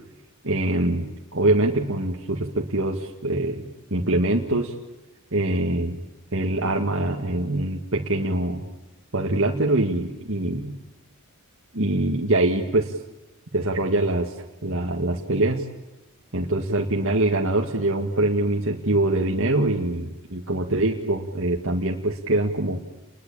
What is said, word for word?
eh, obviamente con sus respectivos eh, implementos. Eh, él arma un pequeño cuadrilátero y, y, y, y ahí pues desarrolla las, la, las peleas. Entonces al final el ganador se lleva un premio, un incentivo de dinero y, y como te digo, eh, también pues quedan como